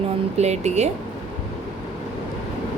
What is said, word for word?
ಇನ್ನೊಂದು ಪ್ಲೇಟಿಗೆ